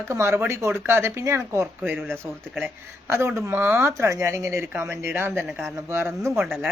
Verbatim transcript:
നിങ്ങൾക്ക് മറുപടി കൊടുക്കാതെ പിന്നെ എനിക്ക് ഉറക്കം വരില്ല സുഹൃത്തുക്കളെ. അതുകൊണ്ട് മാത്രമാണ് ഞാനിങ്ങനെ ഒരു കമന്റ് ഇടാൻ തന്നെ കാരണം, വേറെ ഒന്നും കൊണ്ടല്ല.